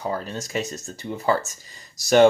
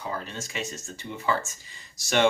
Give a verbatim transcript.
card. In this case, it's the Two of Hearts. So